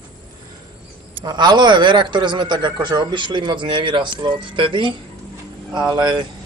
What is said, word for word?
Aloe vera, ktoré sme tak akože obišli, moc nevyrastlo odvtedy, ale